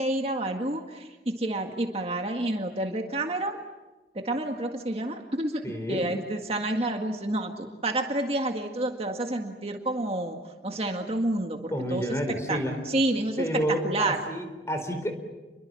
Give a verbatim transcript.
ir a Barú y que y pagaran en el hotel de Cameron, de Cameron creo que se llama, que Sí. está en la isla de Barú. No, tú pagas tres días allá y tú te vas a sentir como, no sé, en otro mundo, porque Como todo es millonario, sí, espectacular. la Sí, eso es pero espectacular. así así que